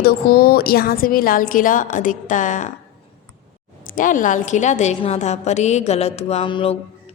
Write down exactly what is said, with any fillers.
देखो यहाँ से भी लाल किला दिखता है यार, लाल किला देखना था पर ये गलत हुआ, हम लोग